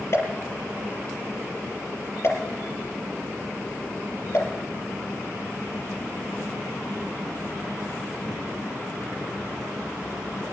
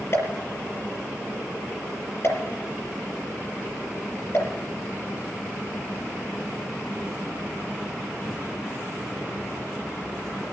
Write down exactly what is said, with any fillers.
(no speech)